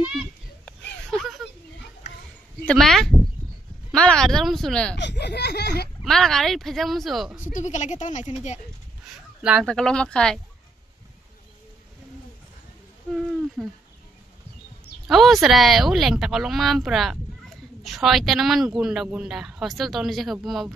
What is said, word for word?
Tema? Malah ada musuh na. Malah ada pajang musuh. Suatu bikala kita nak cini je. Lang tak kalau makai. Oh serai, oh leng tak kalau mampra. Shoy tenaman gunda gunda. Hostel tahun je ke buma.